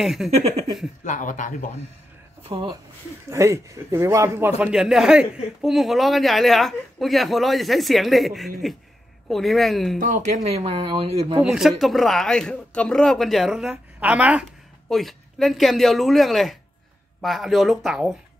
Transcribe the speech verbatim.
ลาอวตารพี่บอลพอเฮ้ยอย่าไปว่าพี่บอลฟันเหยินเนี่ยเฮ้ยพวกมึงหัวเราะกันใหญ่เลยฮะพวกอย่าหัวเราะอย่าใช้เสียงดิพวกนี้แม่งต้องเอาเกสเนมาเอาอย่างอื่นมาพวกมึงชักกำราไอ้กำเริบกันใหญ่แล้วนะอ่ะมาโอ้ยเล่นเกมเดียวรู้เรื่องเลยมาเดี๋ยวลูกเต๋า